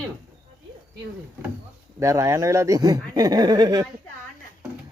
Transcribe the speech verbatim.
දැන් රයන් වෙලා තියෙන්නේ.